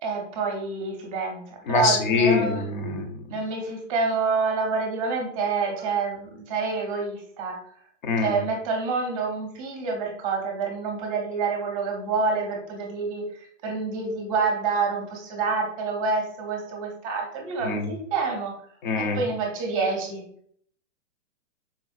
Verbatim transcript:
E poi si pensa. Ma Però se sì, non mhmm non mi sistemo lavorativamente, ceh, mhmm, sarei egoista. Mh. ceh, metto al mondo un figlio per cosa? Per non potergli dare quello che vuole, per potergli di per n dirgli: "Guarda, non posso dartelo questo, questo, quest'altro." Prima mi Mh. sistemo e poi Mh. ne faccio dieci.